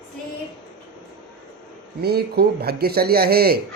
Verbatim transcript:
Sleep. मी खूप भाग्यशाली आहे.